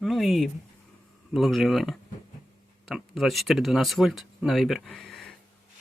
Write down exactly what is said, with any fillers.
Ну і блок живлення. Там двадцять чотири дванадцять вольт на вибір.